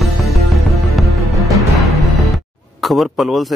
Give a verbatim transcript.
खबर पलवल से